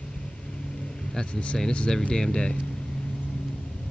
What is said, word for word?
That's insane. This is every damn day.